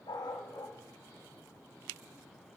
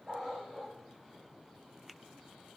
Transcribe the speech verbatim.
(no speech)